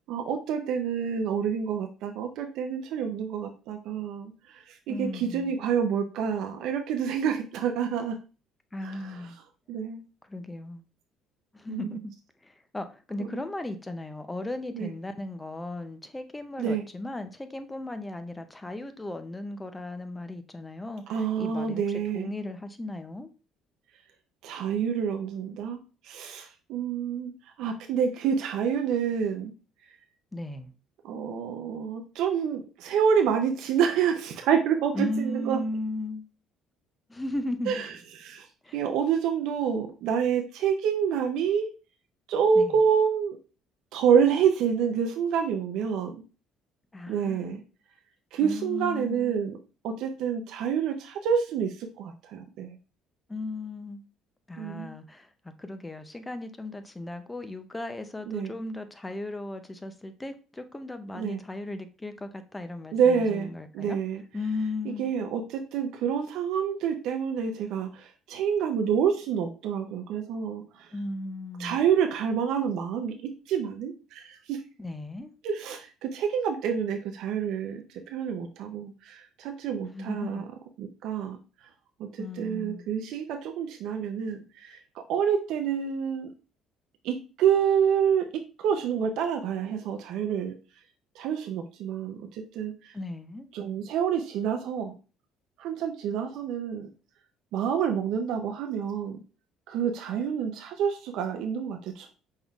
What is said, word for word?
아 어떨 때는 어른인 것 같다가 어떨 때는 철이 없는 것 같다가 '이게 기준이 음. 과연 뭘까?' 이렇게도 생각했다가 아. 네. 그러게요. 음. 어 근데 어. 그런 말이 있잖아요. "어른이 네. 된다는 건 책임을 네. 얻지만 책임뿐만이 아니라 자유도 얻는 거라."는 말이 있잖아요. 이 아 말에 혹시 네. 동의를 하시나요? 자유를 얻는다? 음. 아 근데 그 자유는 네. 어 좀 세월이 많이 지나야지 자유를 얻을 수 있는 것 같아요. 음. 이게 어느 정도 나의 책임감이 네. 쪼금 덜해지는 그 순간이 오면 아. 네 그 음. 순간에는 어쨌든 자유를 찾을 수는 있을 것 같아요. 네. 음. 아. 음. 아 그러게요. 시간이 좀 더 지나고 육아에서도 네. 좀 더 자유로워지셨을 때 쪼끔 더 많이 네. 자유를 느낄 것 같다 이런 말씀이신 네. 걸까요? 네. 음. 이게 어쨌든 그런 상황들 때문에 제가 책임감을 놓을 수는 없더라고요. 그래서 음. 자유를 갈망하는 마음이 있지만은 네. 그 책임감 때문에 그 자유를 이제 표현을 못하고 찾지를 못하니까 어쨌든 음. 그 시기가 쪼금 지나면은 그러니까 어릴 때는 이끌 이끌어 주는 걸 따라가야 해서 자유를 찾을 수는 없지만 어쨌든 네. 좀 세월이 지나서 한참 지나서는 마음을 먹는다고 하면 그 자유는 찾을 수가 있는 것 같아요. 주